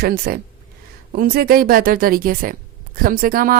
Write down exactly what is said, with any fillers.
से, उनसे कई बेहतर तरीके से, कम से कम